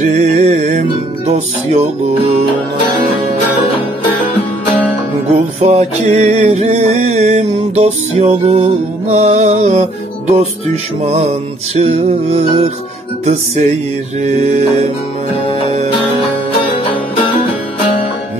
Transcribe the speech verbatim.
Dost yoluna kul fakirim dost yoluna, dost düşman çıktı seyrime.